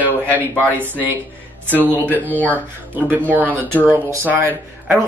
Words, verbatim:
heavy body snake. It's a little bit more, a little bit more on the durable side. I don't